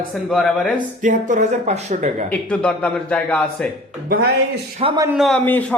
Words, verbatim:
তিহাত্তর হাজার পাঁচশো টাকা। একটু দরদামের জায়গা আছে ভাই, সামান্য আমি